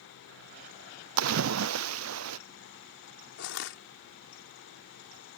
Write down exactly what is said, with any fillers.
(no speech)